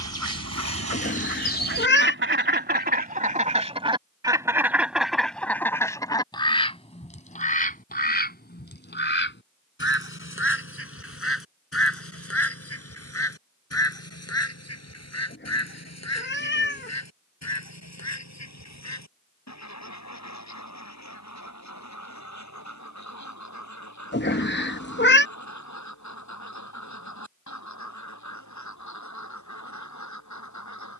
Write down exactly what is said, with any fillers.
(no speech)